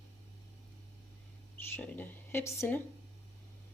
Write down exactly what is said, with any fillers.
Şöyle hepsini